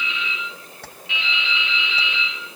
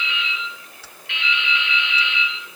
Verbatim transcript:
(no speech)